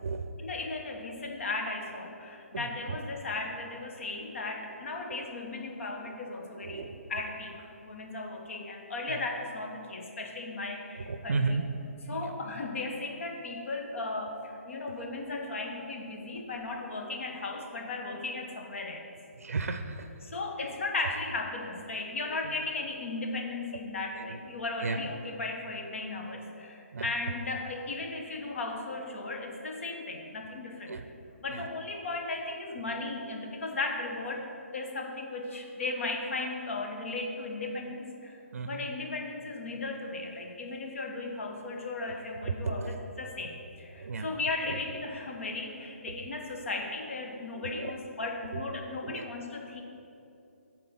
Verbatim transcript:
In the even a recent ad I saw that there was this ad where they were saying that nowadays women empowerment is also very at peak. Women are working, and earlier that was not the case, especially in my country. Mm-hmm. So they are saying that people, uh, you know, women are trying to be busy by not working at house but by working at somewhere else. So it's not actually happiness, right? You're not getting any independence in that way. You are already Yeah. occupied for eight, nine hours. And uh, even if you do household chore, it's the same thing, nothing different. But the only point I think is money, uh, because that reward is something which they might find uh, relate to independence. But Mm-hmm. independence is neither to there. Like even if you're doing household chore or if you're going to office, it's the same. Yeah. So we are living in a very like in a society where nobody wants or no, nobody wants to think